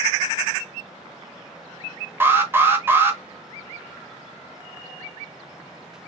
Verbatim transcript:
(no speech)